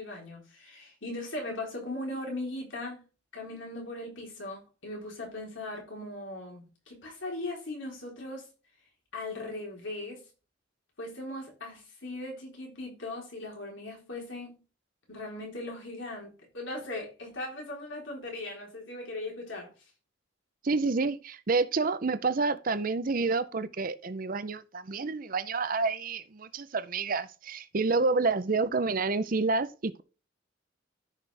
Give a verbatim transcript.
el baño. Y no sé, me pasó como una hormiguita caminando por el piso y me puse a pensar como, ¿qué pasaría si nosotros al revés fuésemos así de chiquititos y las hormigas fuesen realmente los gigantes? No sé, estaba pensando una tontería, no sé si me queréis escuchar. Sí, sí, sí. De hecho, me pasa también seguido porque en mi baño, también en mi baño hay muchas hormigas y luego las veo caminar en filas y